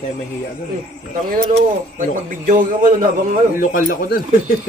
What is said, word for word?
Kaya mahiya doon eh. Tangina no, kahit mag-video ka mo doon habang ano. Lokal ako doon.